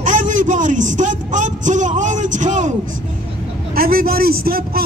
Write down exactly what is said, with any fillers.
Everybody step up to the orange cones. Everybody step up.